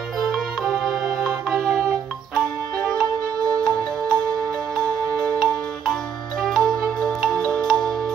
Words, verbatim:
(no speech)